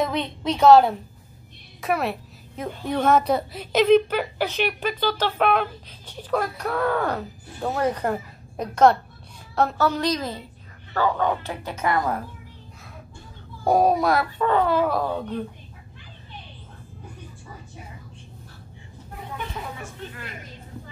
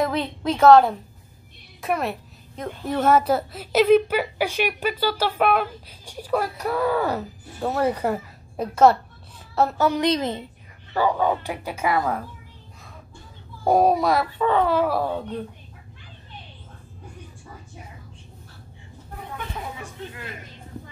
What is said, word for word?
We we got him. Kermit, you you had to. If he if she picks up the phone, she's gonna come. Don't worry, Kermit. I got. I'm I'm leaving. No, no, take the camera. Oh my frog.